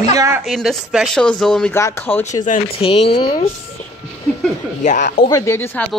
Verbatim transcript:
We are in the special zone. We got couches and things. Yeah, over there just have those